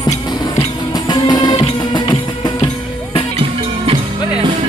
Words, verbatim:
(no speech)